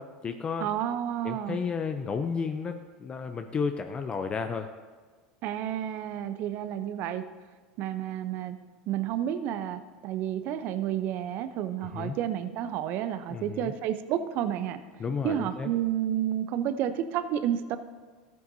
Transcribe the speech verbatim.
chỉ có những Ồ! cái, ơ, ngẫu nhiên nó nó mình chưa chặn nó lòi ra thôi. À, thì ra là như vậy. Mà mà mà mình hông biết là tại vì thế hệ người già á, thường họ Ừm họ hứm. chơi mạng xã hội á là họ Ừm sẽ chơi hứm. Facebook thôi bạn ạ, Đúng chứ rồi, chính họ xác. không không có chơi TikTok với Insta